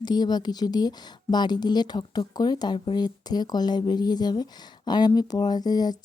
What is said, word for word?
দিয়ে বা কিছু দিয়ে বাড়ি দিলে ঠকঠক করে তারপরে এর থেকে কলাই বেরিয়ে যাবে। আর আমি পড়াতে যাচ্ছি